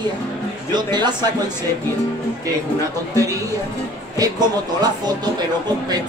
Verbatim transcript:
Yo te la saco en sepia, que es una tontería. Es como toda la foto, pero con pestañas.